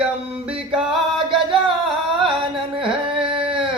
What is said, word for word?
अंबिका गजानन है।